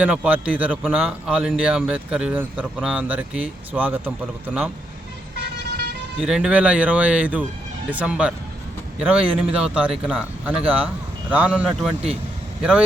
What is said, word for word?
జన పార్టీ తరపున all India Ambedkar యువజన తరపున అందరికీ స్వాగతం పలుకుతున్నాం. ఈ రెండు వేల ఇరవై ఐదు డిసెంబర్ ఇరవై ఎనిమిదవ తారీఖున అనగా రానున్నటువంటి ఇరవై